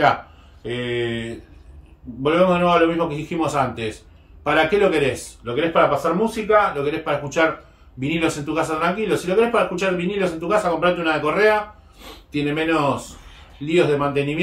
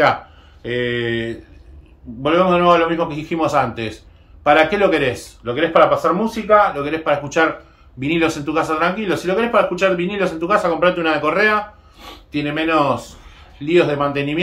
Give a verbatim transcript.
Ya, eh, volvemos de nuevo a lo mismo que dijimos antes. ¿Para qué lo querés? ¿Lo querés para pasar música? ¿Lo querés para escuchar vinilos en tu casa tranquilo? Si lo querés para escuchar vinilos en tu casa, comprate una de Correa. Tiene menos líos de mantenimiento.